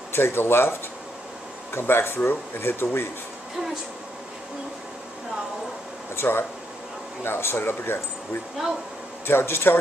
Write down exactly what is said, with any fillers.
Take the left, come back through, and hit the weave. How much weave? No. That's all right. Now set it up again. We, no. Tell, just tell her.